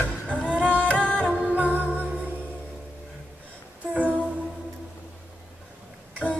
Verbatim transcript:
But out of my broken